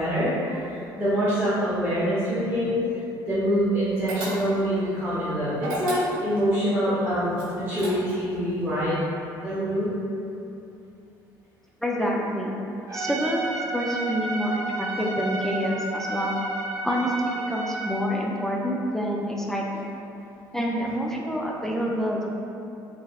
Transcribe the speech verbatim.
better. The more self-awareness you gain, the move intentionally become in love. It's like emotional um maturity rewrite the mood. Exactly. Stability starts feeling more attractive than chaos as well. Honesty becomes more important than excitement and emotional availability.